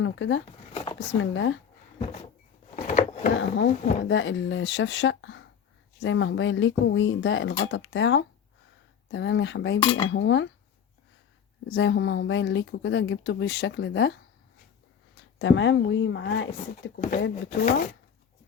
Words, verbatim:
كده. بسم الله. ده اهو هو ده الشفشق زي ما هو باين ليكم، وده الغطا بتاعه. تمام يا حبايبي، اهو زي ما هو باين ليكم كده، جبته بالشكل ده. تمام، ومعاه الست كوبايات بتوعه.